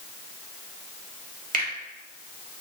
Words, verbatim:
(no speech)